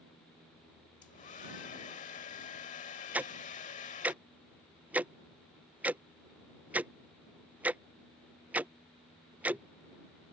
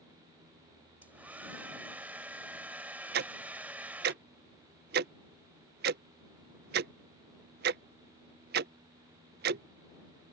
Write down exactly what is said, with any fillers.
(no speech)